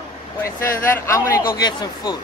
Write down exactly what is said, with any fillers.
Wait, it says that I'm gonna go get some food.